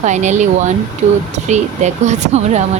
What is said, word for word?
finally one two three দেখো তোমরা আমার